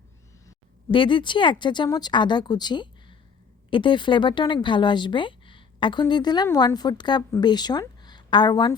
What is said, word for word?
দিয়ে দিচ্ছি এক চা চামচ আদা কুচি, এতে ফ্লেভারটা অনেক ভালো আসবে। এখন দিয়ে দিলাম ওয়ান ফোর্থ কাপ বেসন আর ওয়ান